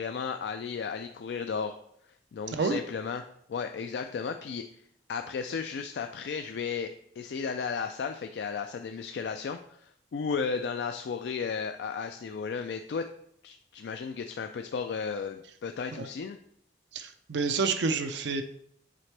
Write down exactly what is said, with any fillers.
vraiment aller, aller courir dehors. Donc, ah oui? simplement, ouais, exactement. Puis après ça, juste après, je vais essayer d'aller à la salle, fait qu'à la salle de musculation, ou euh, dans la soirée euh, à, à ce niveau-là. Mais toi, j'imagine que tu fais un peu de sport euh, peut-être aussi. Ben ça, ce que je fais